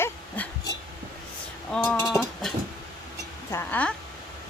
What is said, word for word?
어, 자